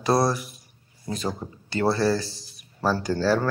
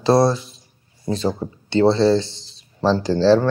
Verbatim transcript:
Todos mis objetivos es mantenerme